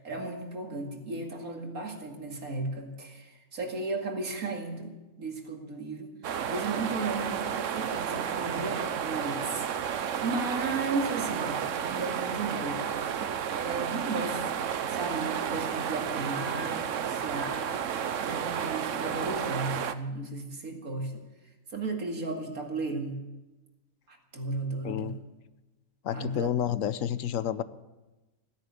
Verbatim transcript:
Era muito empolgante. E aí eu tava lendo bastante nessa época. Só que aí eu acabei saindo desse clube do livro. Mas eu não tenho Mas, assim, ainda é muito bom. É um mês saindo depois do dia. Não sei se você gosta. Sabe daqueles jogos de tabuleiro? Adoro, adoro, adoro. Sim. Aqui pelo Adoro. Nordeste a gente joga